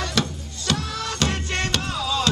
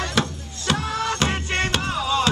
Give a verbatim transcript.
(no speech)